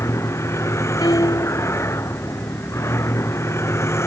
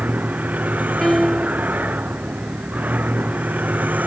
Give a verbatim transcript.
(no speech)